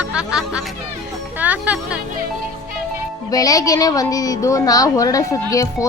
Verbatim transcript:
ಬೆಳಗ್ಗೆನೆ ಬಂದಿದ್ದು ನಾವು ಹೊರಡೋಷ್ಟೊತ್ತಿಗೆ ಫೋನ್